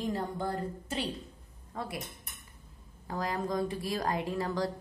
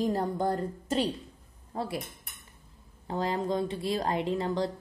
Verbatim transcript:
number three. Okay. Now I am going to give I D number